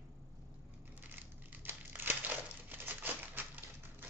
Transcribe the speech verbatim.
(no speech)